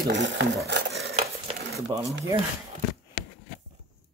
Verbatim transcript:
delete some bar at the bottom here.